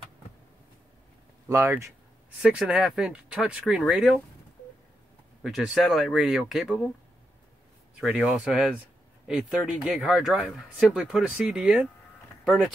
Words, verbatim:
Large six and a half inch touchscreen radio, which is satellite radio capable. This radio also has a thirty gig hard drive. Simply put a C D in, burn a